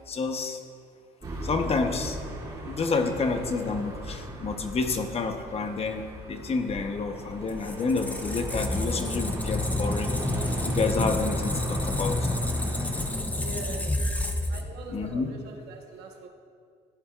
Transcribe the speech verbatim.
It's just sometimes those are the kind of things that mo- motivate some kind of people, and then they think they're in love, and then at the end of the day, later the relationship gets boring. You guys don't have anything to talk about. Yes. I think all those kind of Mm-hmm. relationship that last for